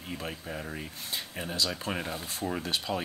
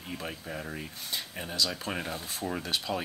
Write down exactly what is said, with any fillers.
e-bike battery. And as I pointed out before, this poly